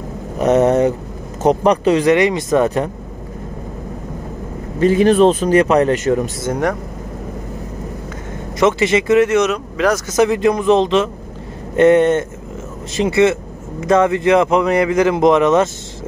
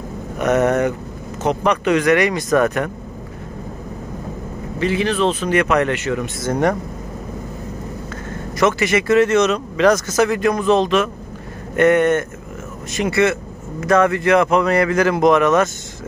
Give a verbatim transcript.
Ee, kopmak da üzereymiş zaten. Bilginiz olsun diye paylaşıyorum sizinle. Çok teşekkür ediyorum. Biraz kısa videomuz oldu. Ee, çünkü bir daha video yapamayabilirim bu aralar.